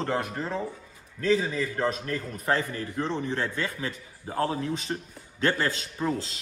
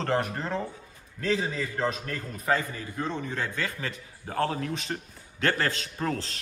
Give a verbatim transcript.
duizend euro, negenennegentigduizend negenhonderdvijfennegentig euro en u rijdt weg met de allernieuwste Detlefs Puls.